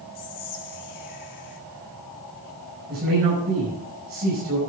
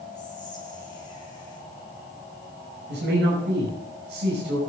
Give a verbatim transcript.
This may not be. Cease to